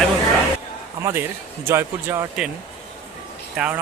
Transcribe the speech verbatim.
বন্ধুরা, আমাদের জয়পুর যাওয়ার ট্রেন তেরো